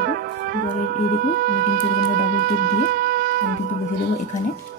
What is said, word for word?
এবারে এইদিকেও আমি কিন্তু এরকম ডাবল টিপ দিয়ে আমি কিন্তু লিখে দেবো এখানে